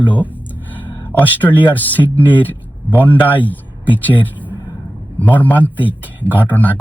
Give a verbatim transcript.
হলো অস্ট্রেলিয়ার সিডনির বন্ডাই পিচের মর্মান্তিক ঘটনা